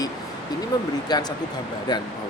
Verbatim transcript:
Ini memberikan satu gambaran bahwa